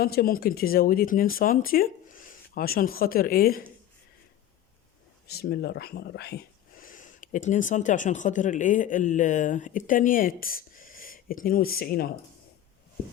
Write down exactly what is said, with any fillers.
سنتي ممكن تزودي اتنين سنتي عشان خاطر ايه، بسم الله الرحمن الرحيم، اتنين سنتي عشان خاطر الايه التانيات اتنين وتسعين اهو.